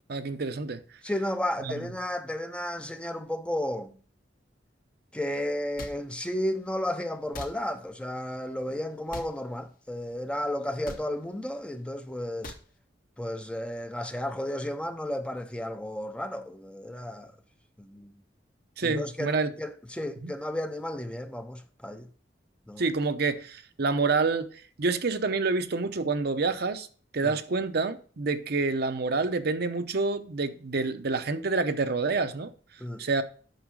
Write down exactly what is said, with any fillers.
Ah, qué interesante. Sí, no, va, te viene a, te viene a enseñar un poco que en sí no lo hacían por maldad, o sea, lo veían como algo normal. Eh, era lo que hacía todo el mundo y entonces pues, pues eh, gasear jodidos y demás no le parecía algo raro. Era... Y Sí, entonces como era que, el, que- sí, que no había ni mal ni bien, vamos, para allí. sí, No. como que la moral. Yo es que eso también lo he visto mucho cuando viajas, te das cuenta de que la moral depende mucho de, de- de la gente de la que te rodeas, ¿no? O sea.